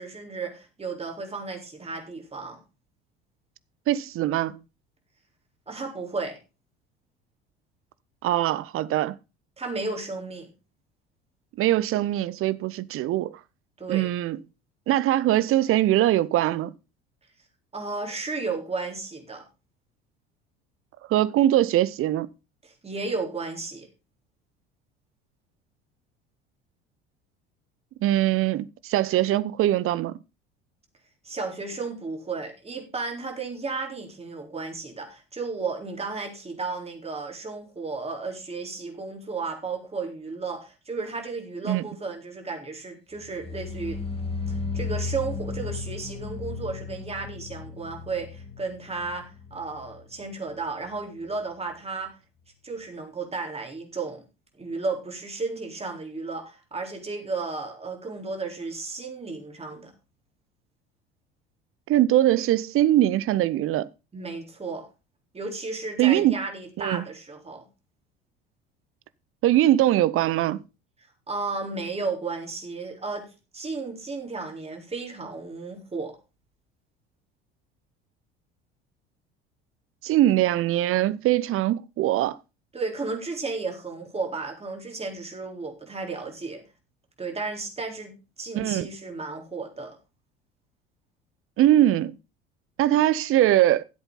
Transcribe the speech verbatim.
甚至有的会放在其他地方。会死吗？啊，它不会。哦，好的。它没有生命。没有生命，所以不是植物。对。嗯，那它和休闲娱乐有关吗？呃，是有关系的。和工作学习呢？也有关系。嗯，小学生会用到吗？小学生不会，一般它跟压力挺有关系的。就我你刚才提到那个生活、呃学习、工作啊，包括娱乐，就是它这个娱乐部嗯分，就是感觉是就是类似于这个生活、这个学习跟工作是跟压力相关，会跟它呃牵扯到。然后娱乐的话，它就是能够带来一种娱乐，不是身体上的娱乐，而且这个呃更多的是心灵上的。更多的是心灵上的娱乐。没错，尤其是在和运，压力大的嗯，时候。和运动有关吗？呃，没有关系，呃，近近两年非常火。近两年非常火。对，可能之前也很火吧，可能之前只是我不太了解。对，但是但是近期嗯是蛮火的。嗯，那它是